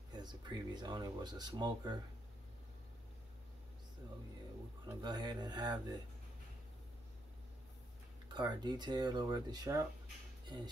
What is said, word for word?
because the previous owner was a smoker. So yeah, we're gonna go ahead and have the car detailed over at the shop and